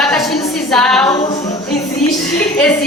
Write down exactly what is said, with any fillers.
A caixinha do sisal existe, existe.